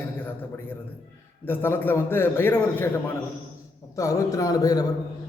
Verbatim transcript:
எனக்கு சாத்தப்படுகிறது. இந்த ஸ்தலத்தில் வந்து பைரவர் விசேஷமானவர். மொத்தம் அறுபத்தி நாலு பைரவர்,